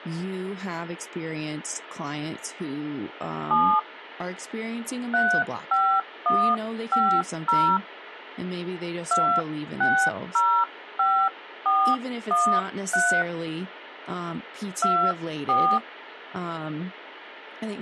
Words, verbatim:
you have experienced clients who um, are experiencing a mental block, where you know they can do something and maybe they just don't believe in themselves. Even if it's not necessarily um, P T related, um, I think